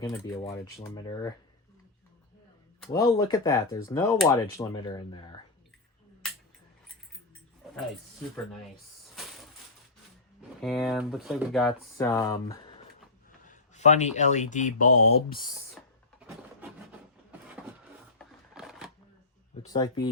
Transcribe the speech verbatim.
Going to be a wattage limiter. Well, look at that. There's no wattage limiter in there. That is super nice. And looks like we got some funny L E D bulbs. Looks like the